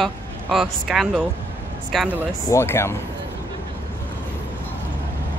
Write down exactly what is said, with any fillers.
Oh, oh, scandal. Scandalous. What cam?